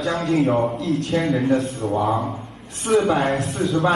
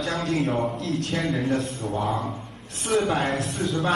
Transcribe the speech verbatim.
将近有一千人的死亡，四百四十万。